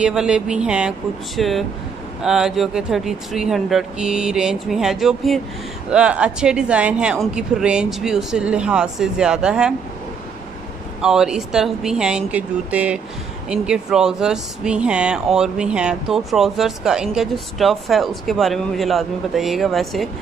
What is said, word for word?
ये वाले भी हैं कुछ जो कि थर्टी थ्री हंड्रेड की रेंज में है, जो फिर अच्छे डिज़ाइन हैं उनकी फिर रेंज भी उस लिहाज से ज़्यादा है। और इस तरफ भी हैं इनके जूते, इनके ट्राउज़र्स भी हैं और भी हैं। तो ट्राउज़र्स का इनका जो स्टफ़ है उसके बारे में मुझे लाजमी बताइएगा। वैसे